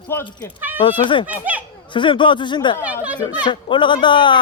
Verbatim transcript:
도와줄게. 어 선생님. 선생님 도와주신대. 올라간다.